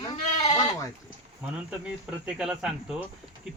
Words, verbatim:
बनवायचं. म्हणून तर मी प्रत्येकाला सांगतो की